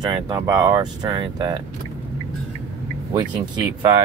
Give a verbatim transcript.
strength, not by our strength, that we can keep fighting.